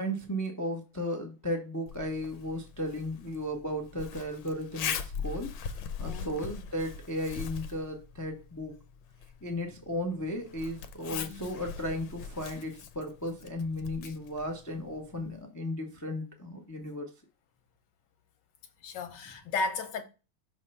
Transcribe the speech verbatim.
Reminds me of the that book I was telling you about, the, the algorithmic soul, uh, soul that A I in the that book in its own way is also uh, trying to find its purpose and meaning in vast and often uh, indifferent uh, universe. Sure, that's a